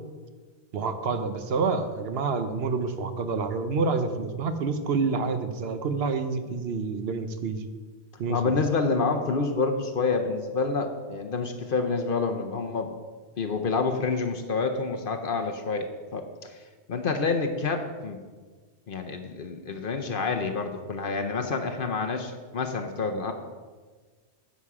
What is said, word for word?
معقده، بس هو يا جماعه الامور مش معقده ولا حاجه، الامور عايزه فلوس، معاك فلوس كل حاجه تتسهل، كل حاجه ايزي بيزي ليمون سكويش. ما بالنسبه اللي معاهم فلوس برضه شويه بالنسبه لنا يعني ده مش كفايه بالنسبه لهم، ان هم بيبقوا بيلعبوا في رينج مستوياتهم وساعات اعلى شويه. ف ما انت هتلاقي ان الكاب يعني ال- ال- الرينج عالي برضه في كل حاجه. يعني مثلا احنا معناش مثلا افترض